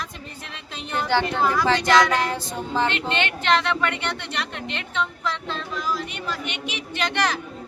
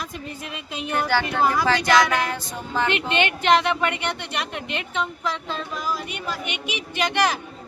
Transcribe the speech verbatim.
से भेजे हुए कहीं और, फिर वहाँ पे जा रहे हैं, फिर डेट ज्यादा पड़ गया तो जाकर डेट कम करवाओ। अरे एक ही जगह